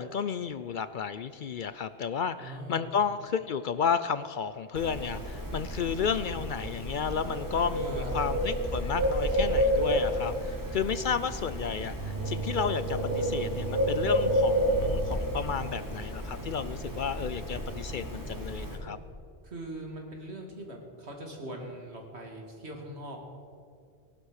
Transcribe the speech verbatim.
ก็มีอยู่หลากหลายวิธีอะครับแต่ว่าอ๋มันก็อขึ้นอยู่กับว่าคำขอของเพื่อนเนี่ยมันคือเรื่องแนวไหนอย่างเงี้ยแล้วมันก็มีความเร่งด่วนมากน้อยแค่ไหนด้วยอะครับคือไม่ทราบว่าส่วนใหญ่อะสิ่งที่เราอยากจะปฏิเสธเนี่ยมันเป็นเรื่องของของประมาณแบบไหนเหรอครับที่เรารู้สึกว่าเอออยากจะปฏิเสธมันจังเลยน่ะครับคือมันเป็นเรื่องที่แบบเขาจะชวนเราไปเที่ยวข้างนอก